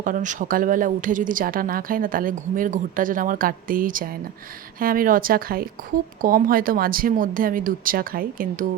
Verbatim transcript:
কারণ সকালবেলা উঠে যদি চাটা না খাই না তাহলে ঘুমের ঘোরটা যেন আমার কাটতেই চায় না। হ্যাঁ, আমি র চা খাই, খুব কম, হয়তো মাঝে মধ্যে আমি দুধ চা খাই, কিন্তু